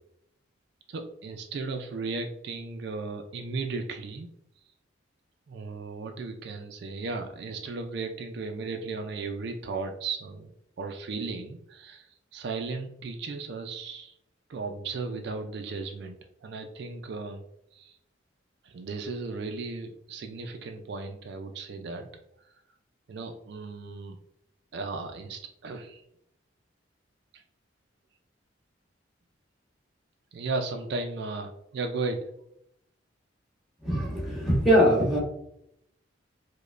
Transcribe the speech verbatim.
So instead of reacting uh, immediately, uh, what we can say, yeah, instead of reacting to immediately on every thoughts uh, or feeling, silence teaches us to observe without the judgment. And I think uh, this is a really significant point. I would say that you know, mm, uh, inst- yeah, sometime, uh, yeah, go ahead. Yeah,